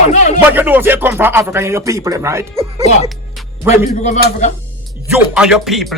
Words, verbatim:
No, no. But you know, say you come from Africa and your people, right? What? Where me people come from Africa? You and your people.